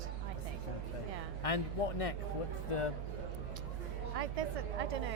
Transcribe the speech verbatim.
I think. Yeah. And what next? What's the? I there's a, I don't know.